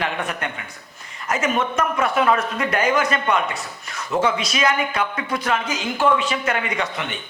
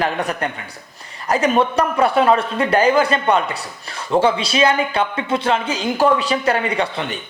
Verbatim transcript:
నగ్న సత్యం ఫ్రెండ్స్. అయితే మొత్తం ప్రస్తుతం నడుస్తుంది డైవర్షన్ పాలిటిక్స్. ఒక విషయాన్ని కప్పిపుచ్చడానికి ఇంకో విషయం తెర మీదకి వస్తుంది.